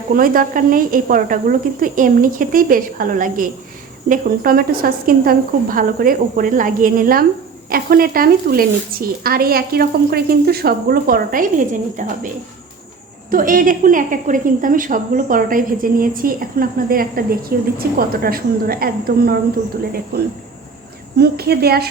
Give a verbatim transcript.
কোনোই দরকার নেই। এই পরোটাগুলো কিন্তু এমনি খেতেই বেশ ভালো লাগে। দেখুন টমেটো সস কিন্তু আমি খুব ভালো করে উপরে লাগিয়ে নিলাম। এখন এটা আমি তুলে নিচ্ছি, আর এই একই রকম করে কিন্তু সবগুলো পরোটাই ভেজে নিতে হবে। তো এই দেখুন এক এক করে কিন্তু আমি সবগুলো পরোটাই ভেজে নিয়েছি। এখন আপনাদের একটা দেখিয়ে দিচ্ছি কতটা সুন্দর, একদম নরম তুলতুলে। দেখুন মুখে দেওয়ার